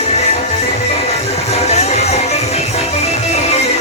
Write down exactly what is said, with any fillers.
(no speech)